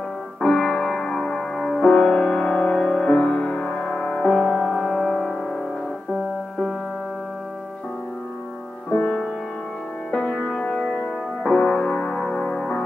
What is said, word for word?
(no speech)